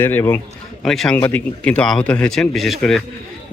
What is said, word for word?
এবং অনেক সাংবাদিক কিন্তু আহত হয়েছেন, বিশেষ করে